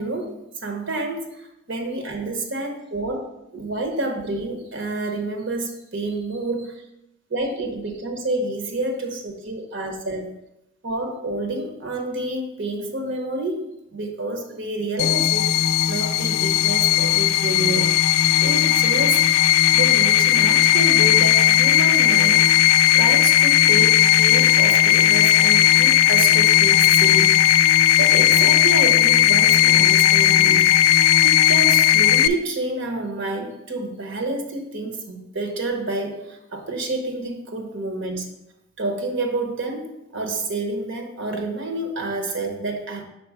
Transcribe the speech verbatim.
You know, sometimes when we understand what why the brain uh, remembers pain more, like it becomes a easier to forgive ourselves for holding on the painful memory because we realize it not the weakness or the failure. It's just the nat- natural way that human mind tries to take care of us and keep us to feel safe. But exactly, I think once we understand this, we can slowly train our mind to balance the things better by appreciating the good moments, talking about them, or saving them, or reminding ourselves that